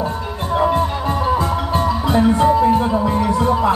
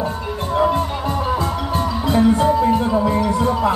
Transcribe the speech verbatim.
Dan saya pintu kami sudah